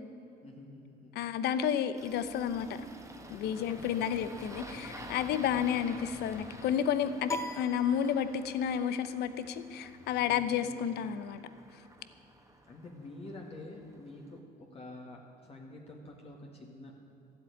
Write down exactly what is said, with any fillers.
దాంట్లో ఇది వస్తుంది అనమాట బీజిఎం. ఇప్పుడు ఇందాక చెప్పింది అది బాగానే అనిపిస్తుంది నాకు. కొన్ని కొన్ని అంటే నా మూడ్ని పట్టించి నా ఎమోషన్స్ పట్టించి అవి అడాప్ట్ చేసుకుంటాను అనమాట. అంటే మీరంటే మీకు ఒక సంగీతం పట్ల ఒక చిన్న